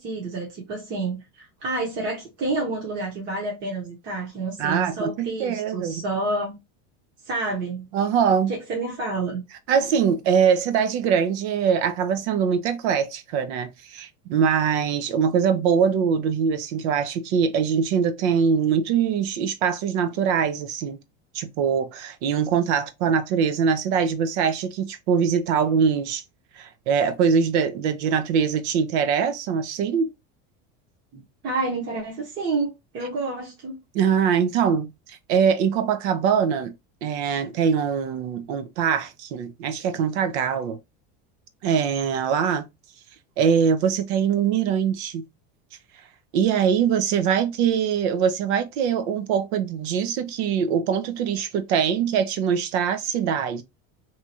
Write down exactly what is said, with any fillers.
é tipo assim, ai, será que tem algum outro lugar que vale a pena visitar, que não seja Ah, só com Cristo, certeza. só, sabe? O Aham. que que você me fala? Assim, é, cidade grande acaba sendo muito eclética, né? Mas uma coisa boa do, do Rio, assim, que eu acho que a gente ainda tem muitos espaços naturais, assim, tipo, e um contato com a natureza na cidade. Você acha que, tipo, visitar alguns, é, coisas da, da- de natureza te interessam, assim? Ai, me interessa sim, eu gosto. Ah, então, é, em Copacabana, é, tem um, um parque, acho que é Cantagalo, é, lá, é, você tem um mirante. E aí você vai ter, você vai ter um pouco disso que o ponto turístico tem, que é te mostrar a cidade.